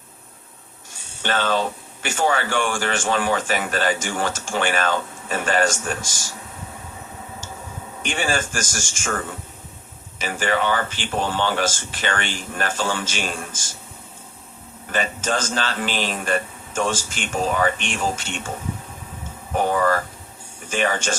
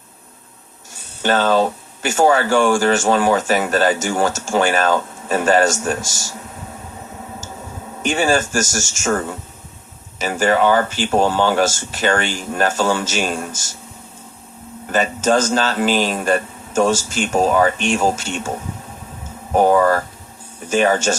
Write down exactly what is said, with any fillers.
Now, before I go, there is one more thing that I do want to point out, and that is this. Even if this is true, and there are people among us who carry Nephilim genes, that does not mean that those people are evil people, or they are just